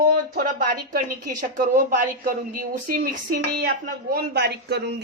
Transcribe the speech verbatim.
वो थोड़ा बारीक करने की शक्कर वो बारीक करूंगी, उसी मिक्सी में ही अपना गोंद बारीक करूंगी।